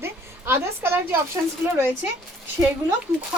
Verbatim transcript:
others colour যে অপশানসগুলো রয়েছে সেগুলো খুব